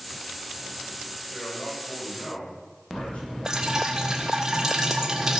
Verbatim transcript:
They are not holding out, right?